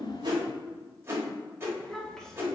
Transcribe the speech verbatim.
Taxi.